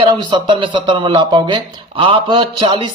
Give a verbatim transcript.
रहा हूं सत्तर में सत्तर में ला पाओगे आप। चालीस